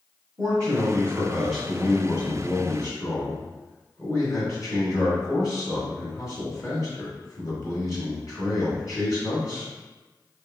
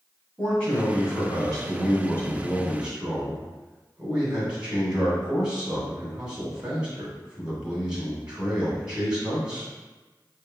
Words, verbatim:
Fortunately for us, the wind wasn't blowing strong, but we had to change our course some and hustle faster, for the blazing trail chased us.